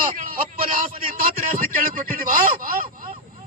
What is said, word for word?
ಅಪ್ಪನ ಆಸ್ತಿ ತಾತನ ಆಸ್ತಿ ಕೇಳಿಕೊಟ್ಟಿದೀವ?